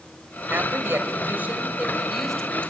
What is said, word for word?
After the execution, they refused to return